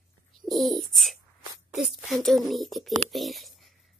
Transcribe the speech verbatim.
needs, this pencil needs to be finished.